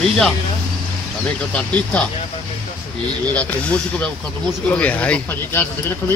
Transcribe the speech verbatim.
Villa, también con tu artista. Y mira, tu músico, voy a buscar tu músico. Lo que hay. Para llegar, ¿te vienes conmigo?